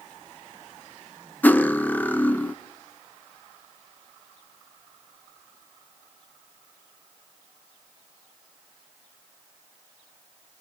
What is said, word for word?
(no speech)